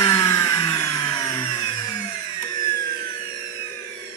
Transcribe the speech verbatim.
(no speech)